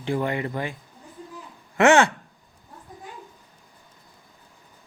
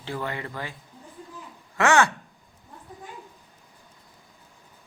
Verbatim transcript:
divide by हाँ